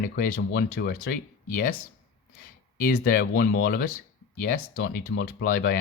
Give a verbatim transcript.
equation one, two, or three? Yes. Is there one mole of it? Yes. Don't need to multiply by